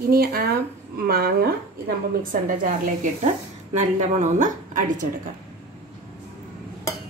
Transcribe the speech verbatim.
ഇനി ആ മാങ്ങ നമ്മൾ മിക്സറിൻ്റെ ജാറിലേക്ക് ഇട്ട് നല്ലവണ്ണം ഒന്ന് അടിച്ചെടുക്കാം.